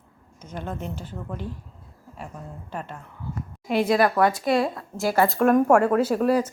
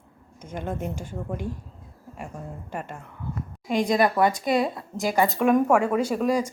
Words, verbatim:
চলো দিনটা শুরু করি এখন, টাটা। এই যে দেখো আজকে যে কাজগুলো আমি পরে করি সেগুলো আজকে